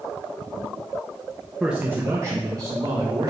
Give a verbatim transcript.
For its introduction to the Somali worship